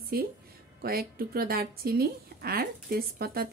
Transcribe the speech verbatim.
কয়েক টুকরো দারচিনি আর তেজপাতা